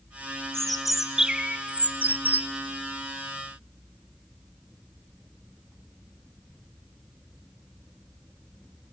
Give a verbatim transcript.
(no speech)